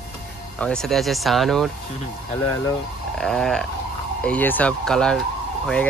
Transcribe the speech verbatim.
আমাদের সাথে আছে শাহানুর। Hello hello. এই যে সব কালার হয়ে গেছে।